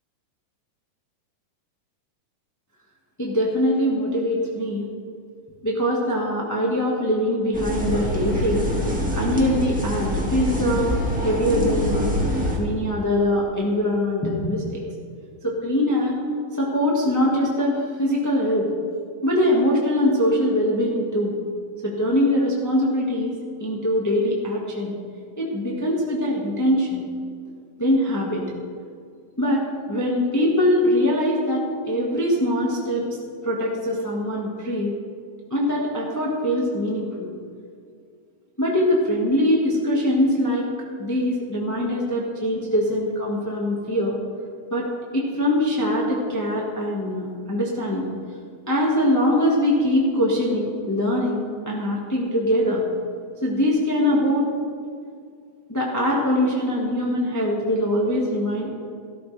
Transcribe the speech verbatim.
It definitely motivates me because the idea of living behind a hating, unhealthy app feels uh, heavier than uh, many other uh, environmental mistakes. So, clean air supports not just the physical health but the emotional and social well being too. So, turning the responsibilities into daily action, it begins with the intention, then habit. But when people realize that every small step protects the someone breathe and that effort feels meaningful. But in the friendly discussions like these remind us that change doesn't come from fear, but it from shared care and uh, understanding. As long as we keep questioning, learning, and acting together, so this can about the air pollution and human health will always remain